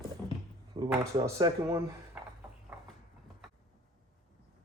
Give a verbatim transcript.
Move on to our second one.